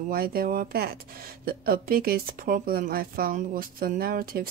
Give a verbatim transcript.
while they were bad. The a biggest problem I found was the narrative